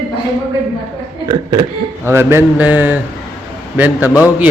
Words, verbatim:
હવે બેન ને બેન તો બહુ